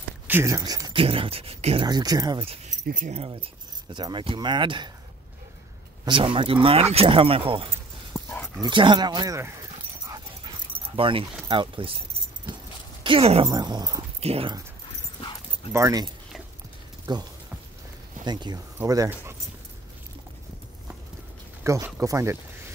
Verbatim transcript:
Get out, get out, get out, you can't have it, you can't have it. Does that make you mad? Does that make you mad? You can't have my hole. You can't have that one either. Barney, out please. Get out of my hole, get out. Barney, go. Thank you, over there. Go, go find it.